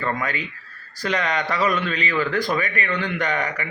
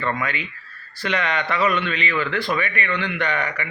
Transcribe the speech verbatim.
மாதிரி சில தகவல் வந்து வெளியே வருது. ஸோ வேட்டையன் வந்து இந்த